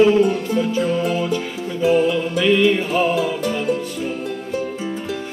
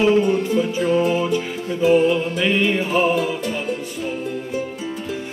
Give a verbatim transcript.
For George with all me heart and soul.